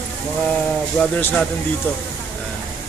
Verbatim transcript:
mga brothers natin dito.